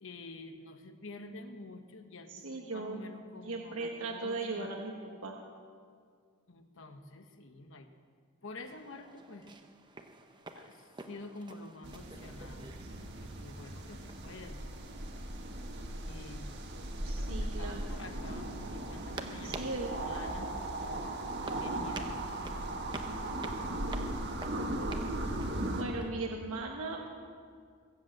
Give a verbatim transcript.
eh, no se pierde mucho, ya tú Sí, más o yo menos como la siempre trato de ayudar a conoces. mis papás. Entonces, sí, no hay. Por esa parte, pues, ha sido como lo más opcional y, y bueno que se puede. Em, Sí, estaba por claro. acá pensando que mañana Sí, tengo planes en irme. bueno, mi hermana